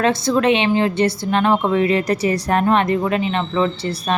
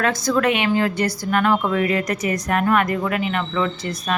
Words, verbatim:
Products కూడా ఏం use చేస్తున్నానో ఒక వీడియో అయితే చేశాను, అది కూడా నేను అప్లోడ్ చేస్తాను.